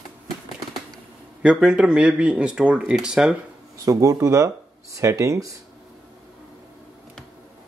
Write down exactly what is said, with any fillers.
Your printer may be installed itself, so go to the settings,